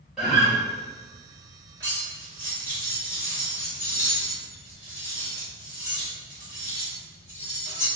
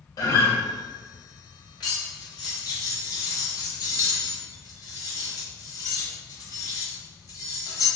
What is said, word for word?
(no speech)